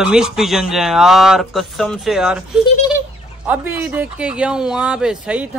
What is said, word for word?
Miss pigeon है यार, कसम से यार। अभी देख के गया हूँ वहाँ पे, सही था।